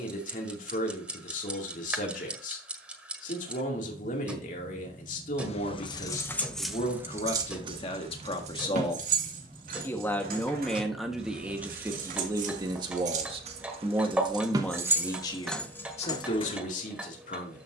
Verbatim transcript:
and attended further to the souls of his subjects. Since Rome was of limited area, and still more because the world corrupted without its proper Saul, he allowed no man under the age of fifty to live within its walls for more than one month in each year, except those who received his permit.